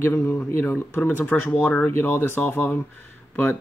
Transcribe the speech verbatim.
give him, you know, put him in some fresh water, get all this off of him. But